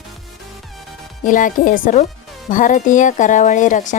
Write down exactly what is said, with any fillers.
ಇಲಾಖೆ ಹೆಸರು ಭಾರತೀಯ ಕರಾವಳಿ ರಕ್ಷಣಾ